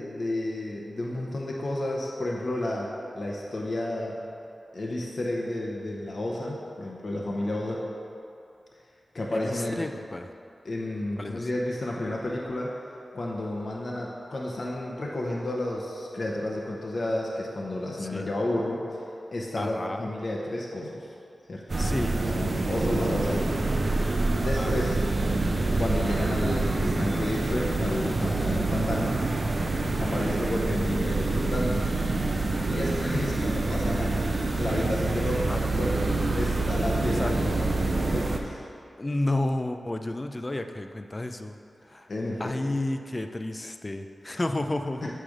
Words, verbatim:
de, de un montón de cosas, por ejemplo, la, la historia, el easter egg de, de la Osa, por ejemplo, de la familia Osa, que aparece en, el, ¿Cuál? en ¿Cuál es no sé si has visto en la primera película, cuando mandan a, cuando están recogiendo a las criaturas de cuentos de hadas, que es cuando la señora sí. lleva a burro, está Ajá. la familia de tres osos, ¿cierto? Sí. Osos más osos. Después, cuando llegan a la estanque de Shrek, al pantano, aparece por ejemplo el flotando. Y es precisamente cuando pasa la habitación de los manos, está la pieza. No, yo no, yo no había caído en cuenta de eso. En... Ay, qué triste.